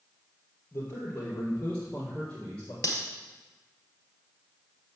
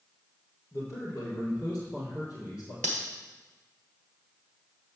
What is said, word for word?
The third labor imposed upon Hercules by